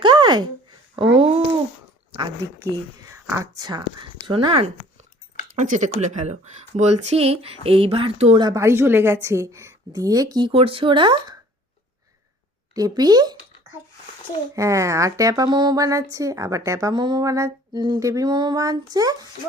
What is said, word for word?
গায় ও আদিকে আচ্ছা শোনান আচ্ছা এটা খুলে ফেলো বলছি এইবার তো ওরা বাড়ি চলে গেছে দিয়ে কি করছে ওরা টেপি হ্যাঁ আর ট্যাপা মোমো বানাচ্ছে আবার ট্যাপা মোমো বানা টেপি মোমো বানাচ্ছে